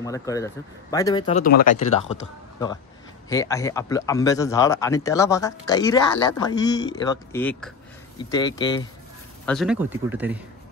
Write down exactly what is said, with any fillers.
मला कळेल असं. बाय द वे चला तुम्हाला काहीतरी दाखवतो. बघा हे आहे आपलं आंब्याचं झाड आणि त्याला बघा कैऱ्या आल्यात भाई. हे बघ एक इथे एक आहे, अजून एक होती कुठेतरी.